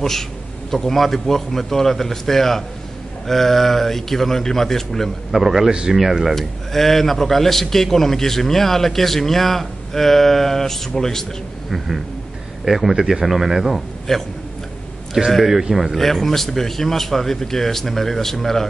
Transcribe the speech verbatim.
όπως το κομμάτι που έχουμε τώρα τελευταία, ε, οι κυβερνοεγκληματίες που λέμε. Να προκαλέσει ζημιά δηλαδή. Ε, να προκαλέσει και οικονομική ζημιά, αλλά και ζημιά ε, στους υπολογιστές. Mm-hmm. Έχουμε τέτοια φαινόμενα εδώ? Έχουμε. Ναι. Και στην ε, περιοχή μας δηλαδή? Έχουμε στην περιοχή μας, θα δείτε και στην ημερίδα σήμερα